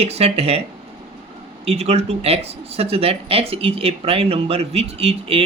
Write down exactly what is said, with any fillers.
एक सेट है equal to x such that x is a prime number which is a